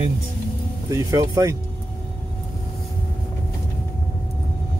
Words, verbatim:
And that you felt fine.